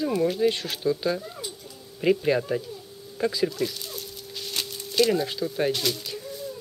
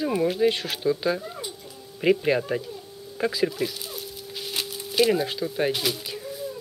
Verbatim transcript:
Можно еще что-то припрятать, как сюрприз, или на что-то одеть.